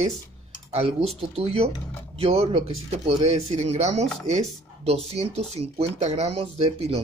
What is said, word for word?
es al gusto tuyo. Yo lo que sí te podré decir en gramos es doscientos cincuenta gramos de pilón.